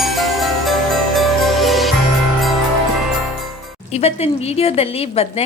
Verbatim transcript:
ಇವತ್ತಿನ ವಿಡಿಯೋದಲ್ಲಿ ಬದನೆ